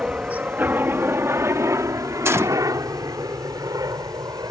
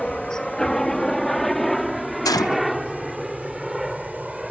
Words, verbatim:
(no speech)